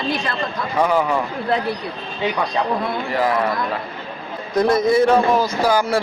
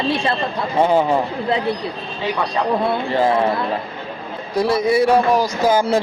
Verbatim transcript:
তাহলে এইরকম অবস্থা আপনার